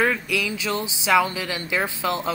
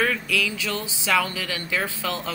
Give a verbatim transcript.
third angel sounded, and there fell a